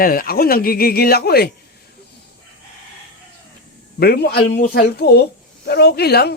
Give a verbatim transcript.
Ako nanggigigil ako eh. Bel mo almusal ko, pero okay lang.